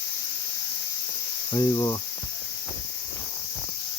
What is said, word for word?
아이고.